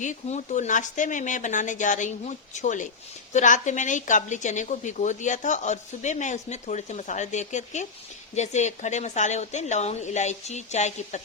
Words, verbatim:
ठीक हूँ। तो नाश्ते में मैं बनाने जा रही हूँ छोले। तो रात में मैंने काबली चने को भिगो दिया था और सुबह मैं उसमें थोड़े से मसाले दे करके, जैसे खड़े मसाले होते हैं, लौंग, इलायची, चाय की पत्ती,